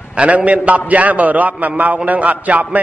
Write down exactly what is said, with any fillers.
anh đang miền đọc giá bờ rót mà màu đang ọt chọc mấy